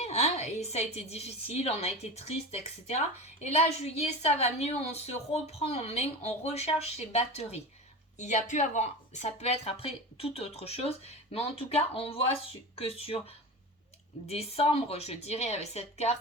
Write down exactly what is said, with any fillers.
hein, et ça a été difficile, on a été triste, et cetera. Et là, juillet, ça va mieux, on se reprend en main, on recharge ses batteries. Il y a pu avoir, ça peut être après toute autre chose, mais en tout cas, on voit que sur décembre, je dirais avec cette carte,